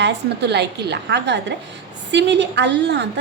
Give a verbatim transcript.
as ಮತ್ತು like ಇಲ್ಲ, ಹಾಗಾದರೆ ಸಿಮಿಲಿ ಅಲ್ಲ ಅಂತ